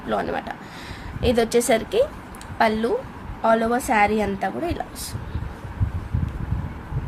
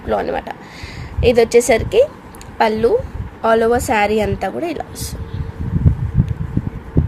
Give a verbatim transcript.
లో అనమాట. ఇది వచ్చేసరికి పళ్ళు, ఆల్ ఓవర్ శారీ అంతా కూడా ఇలా వస్తుంది.